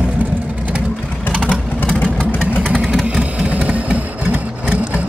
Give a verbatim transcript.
(no speech)